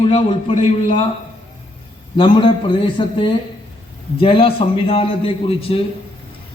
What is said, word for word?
ഉൾപ്പെടെയുള്ള നമ്മുടെ പ്രദേശത്തെ ജല സംവിധാനത്തെക്കുറിച്ച്